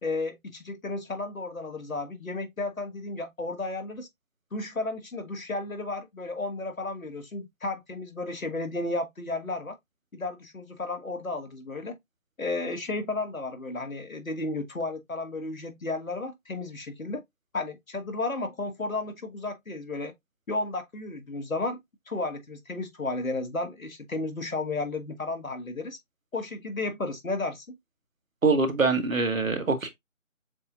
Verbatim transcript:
E, içeceklerimiz falan da oradan alırız abi. Yemekler zaten dediğim gibi orada ayarlarız. Duş falan için de duş yerleri var. Böyle on lira falan veriyorsun. Tertemiz böyle şey belediyenin yaptığı yerler var. Gider duşumuzu falan orada alırız böyle. Ee, şey falan da var böyle hani dediğim gibi tuvalet falan böyle ücretli yerler var. Temiz bir şekilde. Hani çadır var ama konfordan da çok uzak değiliz böyle. Bir on dakika yürüdüğümüz zaman tuvaletimiz temiz tuvalet en azından. İşte temiz duş alma yerlerini falan da hallederiz. O şekilde yaparız. Ne dersin? Olur ben e, okey.